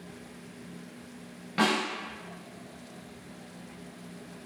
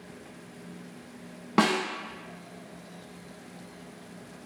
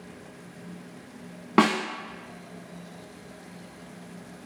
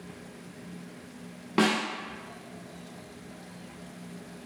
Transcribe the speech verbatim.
(no speech)